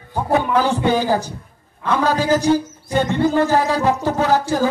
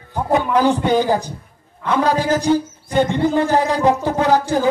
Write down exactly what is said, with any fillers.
সকল মানুষ পেয়ে গেছে। আমরা দেখেছি সে বিভিন্ন জায়গায় বক্তব্য রাখছে।